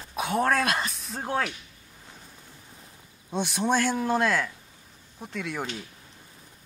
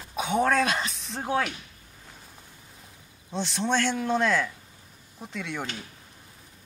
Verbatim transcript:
これはすごい。その辺のねホテルより